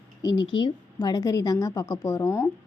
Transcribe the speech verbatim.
இன்றைக்கி வடகறி தாங்க பார்க்க போகிறோம்.